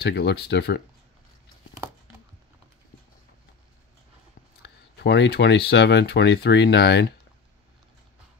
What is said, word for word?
Ticket looks different. twenty, twenty-seven, twenty-three, nine.